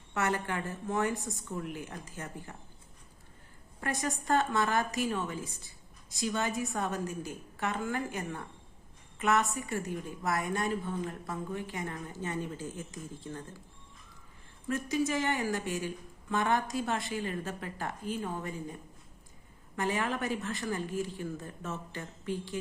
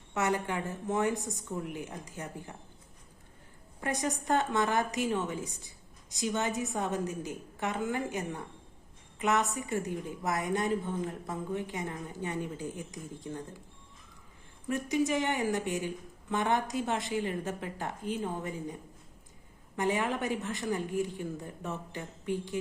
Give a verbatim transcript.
പാലക്കാട് മോയൻസ് സ്കൂളിലെ അധ്യാപിക. പ്രശസ്ത മറാത്തി നോവലിസ്റ്റ് ശിവാജി സാവന്തിൻ്റെ കർണൻ എന്ന ക്ലാസിക് കൃതിയുടെ വായനാനുഭവങ്ങൾ പങ്കുവയ്ക്കാനാണ് ഞാനിവിടെ എത്തിയിരിക്കുന്നത്. മൃത്യുഞ്ജയ എന്ന പേരിൽ മറാത്തി ഭാഷയിൽ എഴുതപ്പെട്ട ഈ നോവലിന് മലയാള പരിഭാഷ നൽകിയിരിക്കുന്നത് ഡോക്ടർ പി കെ